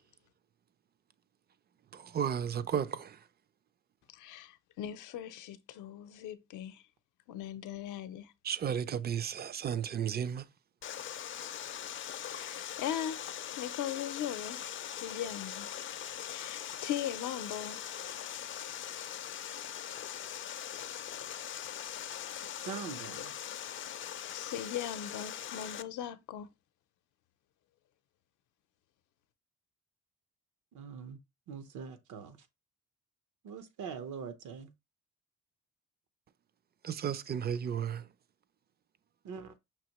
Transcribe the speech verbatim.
Poa, za kwako? Ni fresh tu. Vipi, unaendeleaje? Shwari kabisa, asante. Mzima? Yeah, niko vizuri. Sijambo. Ti, mambo? Mambo? Sijambo. Mambo zako? Um, what's that called? What's that, Loretta? Just asking how you are. Mm.